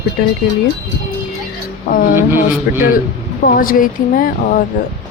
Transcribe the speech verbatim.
hospital के लिए और हॉस्पिटल पहुंच गई थी मैं और